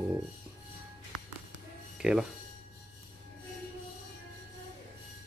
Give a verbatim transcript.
oke lah.